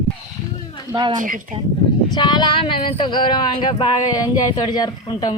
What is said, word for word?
బాగా అనిపిస్తుంది. చాలా మేము ఎంతో గౌరవంగా బాగా ఎంజాయ్ తోటి జరుపుకుంటాం.